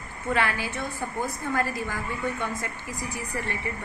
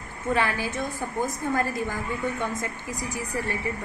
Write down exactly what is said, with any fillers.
पुराने जो सपोज कि हमारे दिमाग में कोई कॉन्सेप्ट किसी चीज़ से रिलेटेड